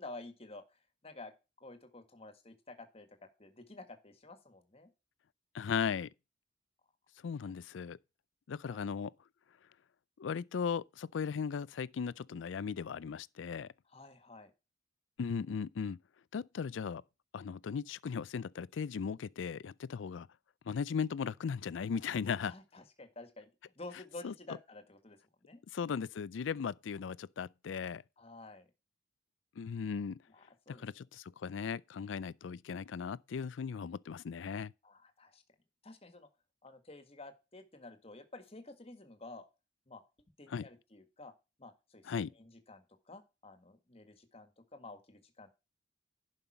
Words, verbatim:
ダはいいけど、なんかこういうとこ友達と行きたかったりとかってできなかったりしますもんね。はい。そうなんです。だからあの、割とそこいら辺が最近のちょっと悩みではありまして。はいはい。うんうんうん。だったらじゃあ、あの、土日祝に合わせんだったら定時設けてやってた方が、マネジメントも楽なんじゃないみたいな。はい、確かに確かに。どうせ土そうそう。日だったらってことですもんね。そうなんです。ジレンマっていうのはちょっとあって。はい。うーん。まあ、そだからちょっうですね。とそこはね、考えないといけないかなっていう風には思ってますね。ああ、確かに。確かにその、あの、提示があってってなると、やっぱり生活リズムが、まあ、一定はい。になるっていうか、まあ、そういうはい。睡眠時間とか、あの、寝る時間とか、まあ、起きる時間